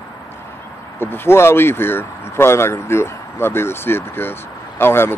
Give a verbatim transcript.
But before I leave here, you're probably not going to do it. Not be able to see it because I don't have no